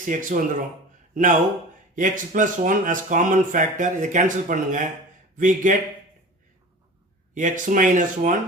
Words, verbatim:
x வந்துரும். Now x plus one as common factor, இதை cancel பண்ணுங்க. We get x minus one